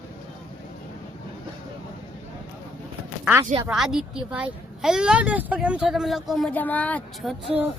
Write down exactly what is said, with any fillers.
આ છે આપણો આદિત્યભાઈ. હેલો દોસ્તો, કેમ છો તમે લોકો? મજામાં છો છો?